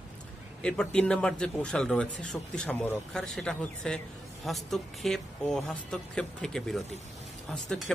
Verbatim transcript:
এরপর তিন নম্বর যে কৌশল রয়েছে শক্তি সাম্য রক্ষার, সেটা হচ্ছে হস্তক্ষেপ ও হস্তক্ষেপ থেকে বিরতি। হস্তক্ষেপ